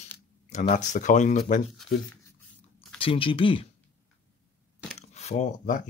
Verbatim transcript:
And that's the coin that went with Team G B for that